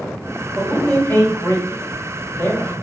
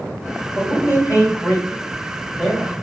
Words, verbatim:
But we need a break there.